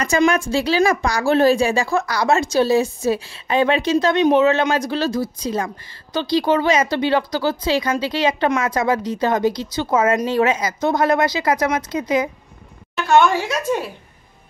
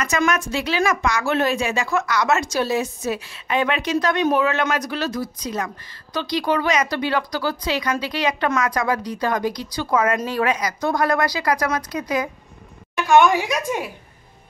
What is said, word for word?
কাঁচা মাছ দেখলে না পাগল হয়ে যায়। দেখো আবার চলে এসছে। আর এবার কিন্তু আমি মোরলা মাছগুলো ধুচ্ছিলাম। তো কি করব, এত বিরক্ত করছে, এখান থেকেই একটা মাছ আবার দিতে হবে, কিচ্ছু করার নেই। ওরা এত ভালোবাসে কাঁচা মাছ খেতে। খাওয়া হয়ে গেছে?